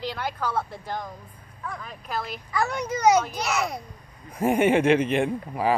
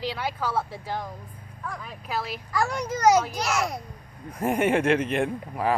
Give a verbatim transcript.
And I call up the domes. Oh. All right, Kelly. I'm going to do it again. You did it again? Wow.